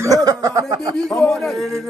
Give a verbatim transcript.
Go.